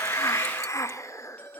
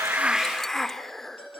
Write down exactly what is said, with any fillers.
(no speech)